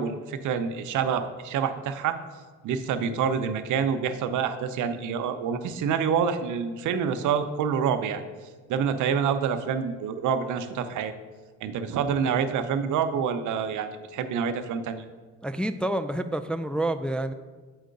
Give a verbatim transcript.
والفكرة إن الشبح الشبح بتاعها لسه بيطارد المكان وبيحصل بقى أحداث يعني هي هو مفيش سيناريو واضح للفيلم بس هو كله رعب يعني. ده من تقريبا أفضل أفلام الرعب اللي أنا شفتها في حياتي. أنت بتفضل نوعية الأفلام الرعب ولا يعني بتحب نوعية أفلام تانية؟ اكيد طبعا بحب افلام الرعب يعني.